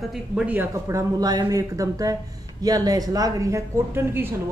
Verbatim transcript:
बढ़िया कपड़ा मुलायम एकदम तय या लेस लाग रही है, कॉटन की सलवार।